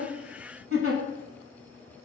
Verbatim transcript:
(no speech)